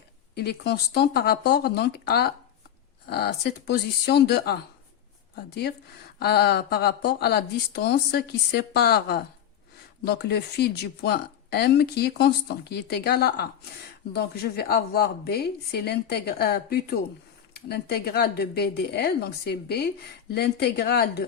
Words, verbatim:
il est constant par rapport donc à, à cette position de A, c'est-à-dire par rapport à la distance qui sépare donc le fil du point M qui est constant, qui est égal à A. Donc je vais avoir B, c'est l'intégral, euh, plutôt l'intégrale de B dl, donc c'est B, l'intégrale de